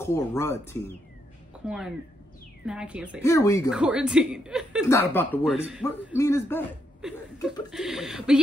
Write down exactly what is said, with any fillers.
Quarantine. Quarantine. No, I can't say Here that. we go. Quarantine. It's not about the word. It's, I mean, it's bad. But yeah.